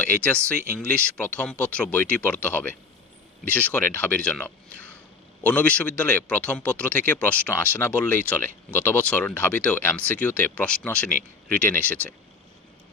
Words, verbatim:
HSC English প্রথম পত্র বইটি পড়তে হবে, বিশেষ করে ঢাবির জন্য। অন্য বিশ্ববিদ্যালয়ে প্রথম পত্র থেকে প্রশ্ন আসে না বললেই চলে। গত বছর ঢাবিতেও এমসিকিউতে প্রশ্ন আসেনি, রিটেন এসেছে।